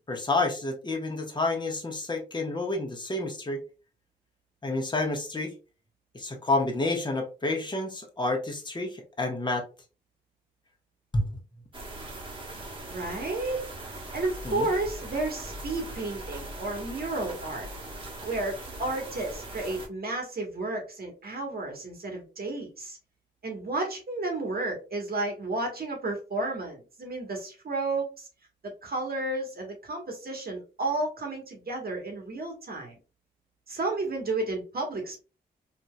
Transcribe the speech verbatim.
precise that even the tiniest mistake can ruin the chemistry. I mean, chemistry. It's a combination of patience, artistry, and math. Right? And of Mhm. course, there's speed painting or mural art, where artists create massive works in hours instead of days. And watching them work is like watching a performance. I mean, the strokes, the colors, and the composition all coming together in real time. Some even do it in public